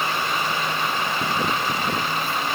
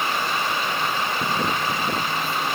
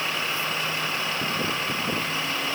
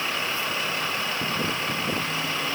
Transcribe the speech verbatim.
(no speech)